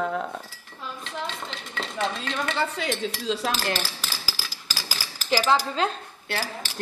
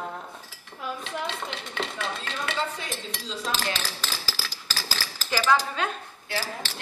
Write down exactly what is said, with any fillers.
Um, så Nå, men I kan i hvert fald godt se, at det flyder sammen. Ja. Skal jeg bare blive ved? Ja.